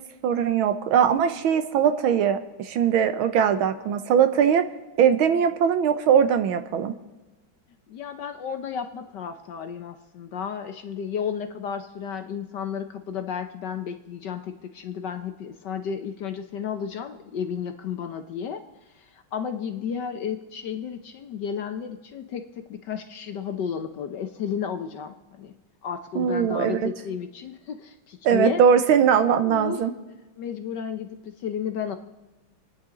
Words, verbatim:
Sorun yok. Aa, Ama şey salatayı şimdi o geldi aklıma. Salatayı evde mi yapalım yoksa orada mı yapalım? Ya ben orada yapma taraftarıyım aslında. E, Şimdi yol ne kadar sürer, insanları kapıda belki ben bekleyeceğim tek tek. Şimdi ben hep sadece ilk önce seni alacağım evin yakın bana diye. Ama gi- diğer e, şeyler için, gelenler için tek tek birkaç kişi daha dolanıp alacağım. Eselini alacağım. Hani artık onu ben Oo, davet evet. ettiğim için Evet, pikniğe. doğru, senin alman lazım. Mecburen gidip Selin'i ben